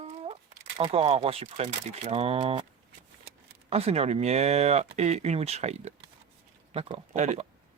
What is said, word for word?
Encore un roi suprême de déclin. Un seigneur lumière et une witch raid. D'accord, pourquoi Allez. pas.